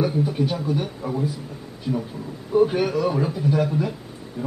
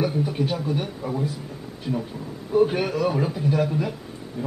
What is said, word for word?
원래부터 괜찮거든? 라고 했습니다. 진영톨로. 어, 그래, 어, 원래부터 괜찮았거든?